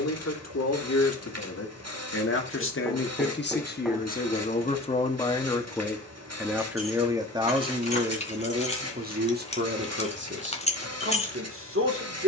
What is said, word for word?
only took twelve years to build it, and after standing fifty-six years, it was overthrown by an earthquake, and after nearly a thousand years, the metal was used for other purposes.